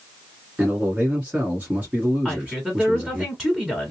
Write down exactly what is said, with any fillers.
And although they themselves must be the losers... I fear that there is nothing to be done.